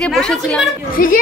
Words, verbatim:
বসেছিলাম